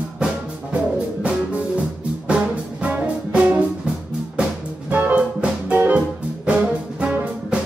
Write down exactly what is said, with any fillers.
(no speech)